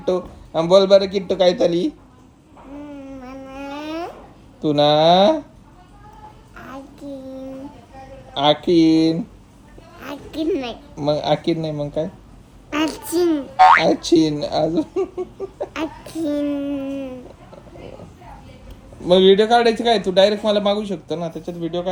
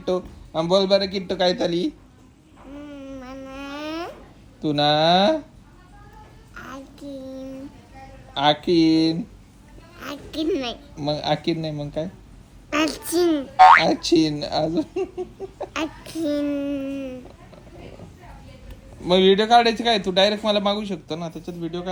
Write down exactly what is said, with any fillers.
किट्टू बोल बरं किट्टू काय तली तू ना आकीन आकीन नाही मग आकीन नाही मग काय आचीन आचीन अजून आचीन मग व्हिडिओ काढायचे काय तू डायरेक्ट मला मागू शकतो ना त्याच्यात व्हिडिओ